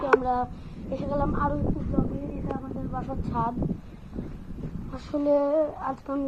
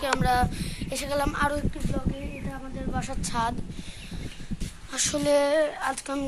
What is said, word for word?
আমরা এসে গেলাম আরো একটি ব্লগে। এটা আমাদের বাসার ছাদ। আসলে আজকে